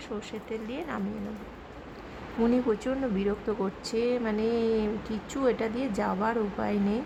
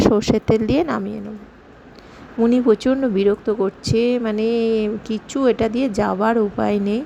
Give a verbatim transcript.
সর্ষের তেল দিয়ে নামিয়ে নেব। উনি প্রচণ্ড বিরক্ত করছে, মানে কিছু এটা দিয়ে যাবার উপায় নেই।